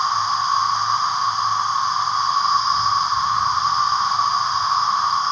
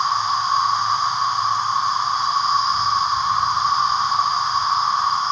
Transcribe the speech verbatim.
(no speech)